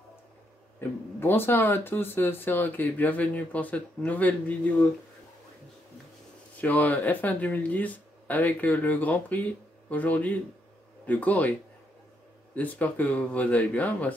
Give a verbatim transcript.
Et bonsoir à tous, c'est Rock et bienvenue pour cette nouvelle vidéo sur F un deux mille dix avec le Grand Prix aujourd'hui de Corée. J'espère que vous allez bien. Moi,